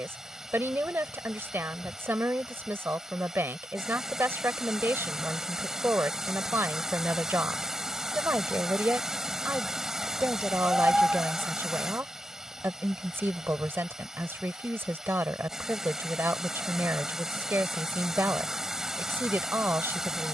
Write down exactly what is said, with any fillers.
but he knew enough to understand that summary dismissal from a bank is not the best recommendation one can put forward in applying for another job. "My dear Lydia, I don't at all like your going such a way off," of inconceivable resentment as to refuse his daughter a privilege without which her marriage would scarcely seem valid, exceeded all she could believe.